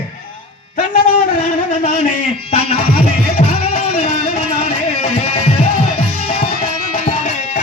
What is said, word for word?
தன்னோடு நானே தன்னாலே